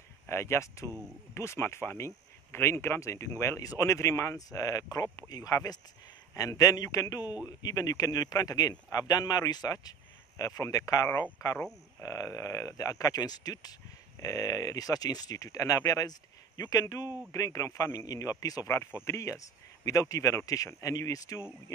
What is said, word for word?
uh, just to do smart farming. Grain grams are doing well. It's only three months uh, crop you harvest, and then you can do, even you can replant again. I've done my research uh, from the Caro, Caro uh, the Agriculture Institute, uh, Research Institute, and I've realized you can do grain gram farming in your piece of land for three years without even rotation, and you still